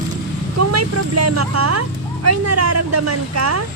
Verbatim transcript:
Kung may problema ka or nararamdaman ka